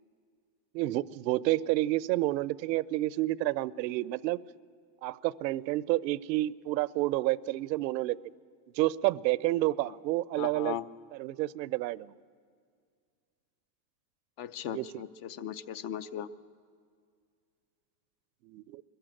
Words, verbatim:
नहीं, वो वो तो एक तरीके से मोनोलिथिक एप्लीकेशन की तरह काम करेगी। मतलब आपका फ्रंट एंड तो एक ही पूरा कोड होगा, एक तरीके से मोनोलिथिक। जो उसका बैक एंड होगा वो हाँ अलग अलग हाँ। सर्विसेज में डिवाइड होगा। अच्छा ये अच्छा चीज। अच्छा, समझ गया समझ गया।